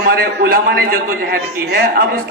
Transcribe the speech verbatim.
हमारे उलमा ने जद्दोजहद की है। अब